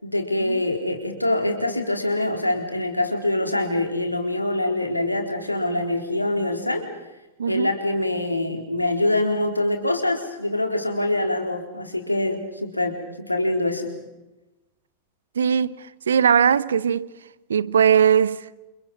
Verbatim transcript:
de que esto, estas situaciones, o sea, en el caso tuyo los ángeles, lo mío, la, la ley de atracción o la energía universal, uh-huh. es la que me, me ayuda en un montón de cosas. Yo creo que son válidas las dos, así que súper, súper lindo eso. Sí, sí, la verdad es que sí. Y pues